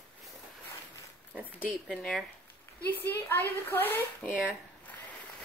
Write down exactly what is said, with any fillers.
It's deep in there. You see it out of the corner? Yeah.